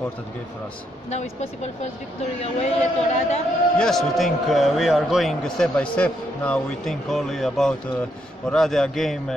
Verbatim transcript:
Important game for us. Now it's possible first victory away at Oradea? Yes, we think uh, we are going step by step. Now we think only about uh, Oradea game.